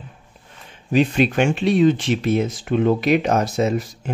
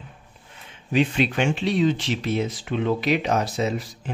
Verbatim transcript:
We frequently use G P S to locate ourselves in